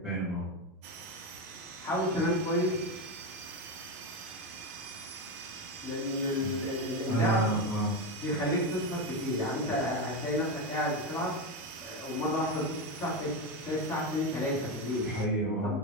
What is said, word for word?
Bam. How can I play it? اللعب بيخليك تسهر كتير، يعني انت هتلاقي نفسك قاعد بتلعب ومره واحده تصحى تلاقي الساعه اتنين تلاته بالليل.